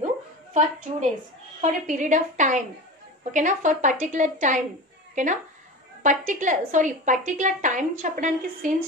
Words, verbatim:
for two days, for a period of time. Okay na, for particular time. Okay na, particular sorry particular time చెప్పడానికి since